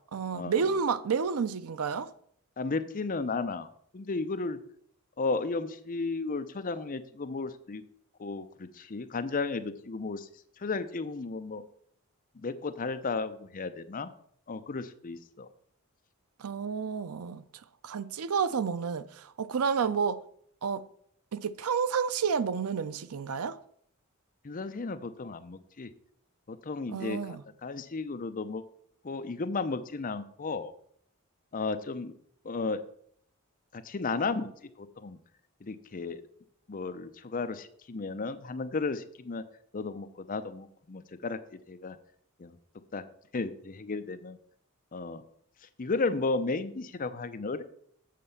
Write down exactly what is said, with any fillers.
어 어 이 매운맛 매운 음식인가요? 아 맵지는 않아. 근데 이거를 어 이 음식을 초장에 찍어 먹을 수도 있고 그렇지. 간장에도 찍어 먹을 수 있어. 초장에 찍어 먹으면 뭐 맵고 달다고 해야 되나? 어 그럴 수도 있어. 어, 저, 간 찍어서 먹는, 어, 그러면 뭐, 어, 이렇게 평상시에 먹는 음식인가요? 평상시에는 보통 안 먹지. 보통 이제 가- 어, 간식으로도 먹고 이것만 먹지는 않고 어 좀 어 같이 나눠 먹지. 보통 이렇게 뭘 추가로 시키면은 하는 그릇 시키면 너도 먹고 나도 먹고 뭐 젓가락질 해가 그냥 뚝딱 해결되는 어 이거를 뭐 메인 디시라고 하기는 어려.